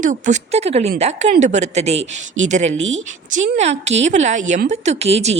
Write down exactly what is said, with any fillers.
ಇದು ಪುಸ್ತಕಗಳಿಂದ ಕಂಡುಬರುತ್ತದೆ. ಇದರಲ್ಲಿ ಚಿನ್ನ ಕೇವಲ ಎಂಬತ್ತು ಕೆಜಿ